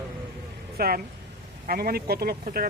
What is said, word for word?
sir আনুমানিক কত লক্ষ টাকা